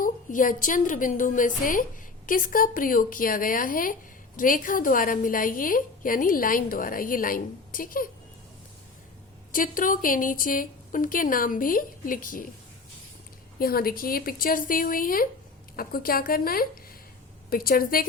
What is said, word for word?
या चंद्र बिंदु में से किसका प्रयोग किया गया है? रेखा द्वारा मिलाइए, यानी लाइन द्वारा, ये लाइन, ठीक है। चित्रों के नीचे उनके नाम भी लिखिए। यहाँ देखिए ये पिक्चर्स दी हुई हैं, आपको क्या करना है, पिक्चर्स देख